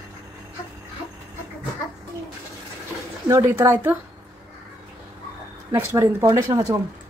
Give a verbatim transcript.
ನೋಡ್ರಿ ಈ ಥರ ಆಯಿತು. ನೆಕ್ಸ್ಟ್ ಬರೀ ಫೌಂಡೇಶನ್ ಹಚ್ಕೊಂಬ.